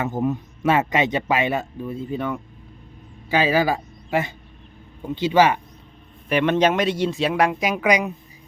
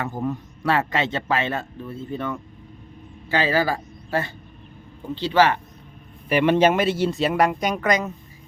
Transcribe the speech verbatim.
ผมหน้าใกล้จะไปแล้วดูสิพี่น้องใกล้แล้วล่ะนะผมคิดว่าแต่มันยังไม่ได้ยินเสียงดังแกล้งแกล้ง